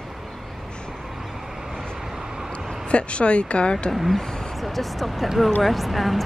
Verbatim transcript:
Fitzroy Garden. So I just stopped at Woolworths and